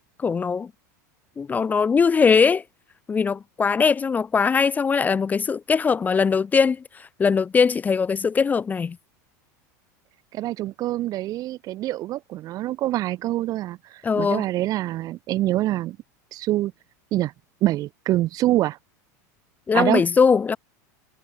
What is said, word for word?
Kiểu nó nó nó như thế ấy. Vì nó quá đẹp, xong nó quá hay, xong rồi lại là một cái sự kết hợp mà lần đầu tiên lần đầu tiên chị thấy có cái sự kết hợp này. Cái bài trống cơm đấy, cái điệu gốc của nó nó có vài câu thôi à. Mà cái Ờ, bài đấy là em nhớ là Su gì nhỉ? Bảy cường Su à? À Long đâu? Bảy Xu.